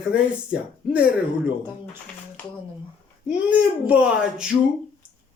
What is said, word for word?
Хрестя не регульовано. Там нічого, нікого нема. Не бачу.